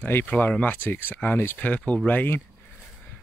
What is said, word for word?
April Aromatics, and it's Purple Rain.